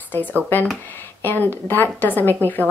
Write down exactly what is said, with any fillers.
stays open, and that doesn't make me feel